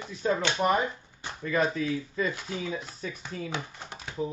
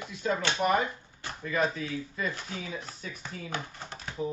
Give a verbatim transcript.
sixty-seven oh five. We got the fifteen sixteen